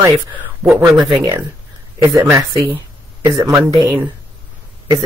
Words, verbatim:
life what we're living in. Is it messy? Is it mundane?